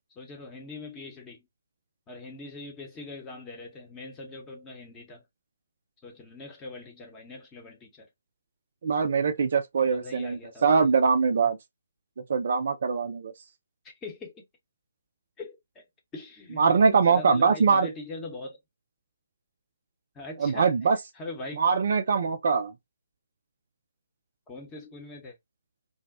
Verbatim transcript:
सोच रहे हो हिंदी में पीएचडी, और हिंदी से यूपीएससी का एग्जाम दे रहे थे, मेन सब्जेक्ट अपना हिंदी था। सोच लो, नेक्स्ट लेवल टीचर भाई, नेक्स्ट लेवल टीचर। बात मेरे टीचर्स कोई ऐसे नहीं, सब ड्रामेबाज, बस ड्रामा करवाने बस। मारने का मौका बस मार। टीचर तो बहुत अच्छा भाई, बस अरे भाई मारने का मौका। कौन से स्कूल में थे?